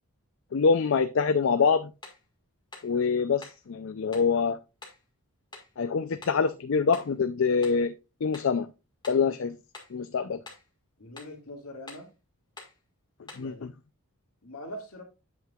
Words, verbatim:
كلهم هيتحدوا مع بعض وبس، يعني اللي هو هيكون في تحالف كبير ضخم ضد ايمو سما. ده اللي انا شايف في المستقبل من وجهة نظري انا. مع نفس